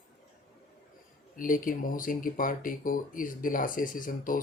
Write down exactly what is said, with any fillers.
लेकिन मोहसिन की पार्टी को इस दिलासे से संतोष